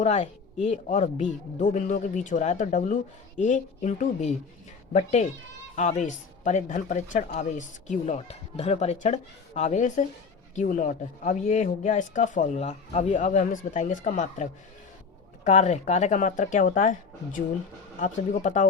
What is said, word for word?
हो रहा है ए और बी दो बिंदुओं के बीच हो रहा है तो डब्ल्यू ए इंटू बी बट्टे आवेश पर धन परीक्षण आवेश क्यू नॉट धन परीक्षण आवेश क्यू नॉट। अब ये हो गया इसका फॉर्मूला। अब ये अब हम इस बताएंगे इसका मात्रक। कार्य कार्य का मात्रक क्या होता है? जूल। आप सभी को पता हो